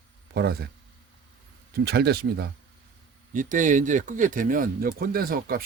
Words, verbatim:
보라색. 지금 잘 됐습니다. 이때 이제 끄게 되면 콘덴서 값이